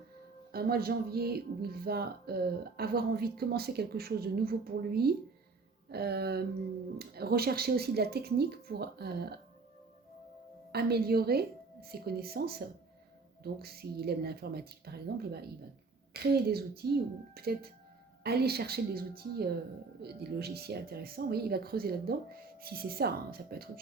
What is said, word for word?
un mois de janvier où il va euh, avoir envie de commencer quelque chose de nouveau pour lui, euh, rechercher aussi de la technique pour euh, améliorer ses connaissances. Donc s'il aime l'informatique par exemple, il va, il va créer des outils ou peut-être aller chercher des outils, euh, des logiciels intéressants. Oui, il va creuser là-dedans. Si c'est ça, hein, ça peut être autre chose.